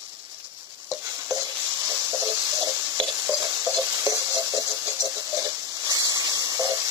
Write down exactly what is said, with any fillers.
(no speech)